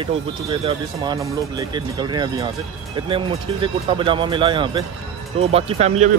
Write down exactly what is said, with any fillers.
तो हो चुके थे, अभी सामान हम लोग लेके निकल रहे हैं अभी यहाँ से। इतने मुश्किल से कुर्ता पजामा मिला यहाँ पे, तो बाकी फैमिली अभी